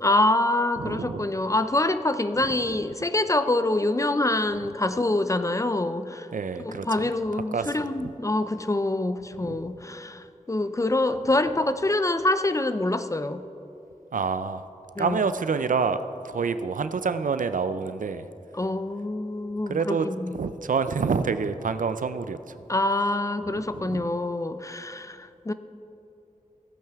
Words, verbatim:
아 그러셨군요. 아 두아리파 굉장히 세계적으로 유명한 가수잖아요. 예, 또 그렇죠, 그렇죠. 팝 바비로 가수. 출연 아 그쵸, 그쵸. 그 그런 두아리파가 출연한 사실은 몰랐어요. 아, 까메오 네. 출연이라 거의 뭐 한두 장면에 나오는데 어 그래도 그렇군요. 저한테는 되게 반가운 선물이었죠. 아 그러셨군요. 네.